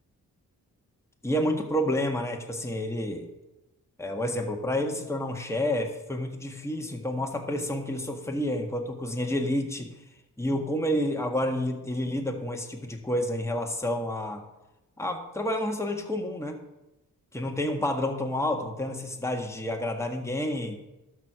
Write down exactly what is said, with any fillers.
E é muito problema, né? Tipo assim, ele. É, um exemplo, para ele se tornar um chefe foi muito difícil, então mostra a pressão que ele sofria enquanto cozinha de elite e o como ele agora ele, ele lida com esse tipo de coisa em relação a, a trabalhar num restaurante comum, né? Que não tem um padrão tão alto, não tem a necessidade de agradar ninguém.